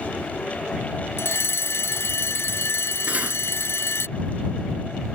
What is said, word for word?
(no speech)